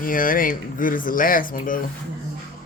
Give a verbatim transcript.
Yeah, it ain't good as the last one though.